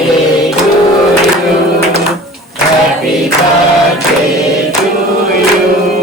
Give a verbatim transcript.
to you. Happy birthday to you.